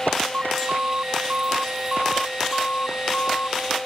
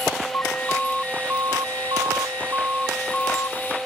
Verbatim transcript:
(no speech)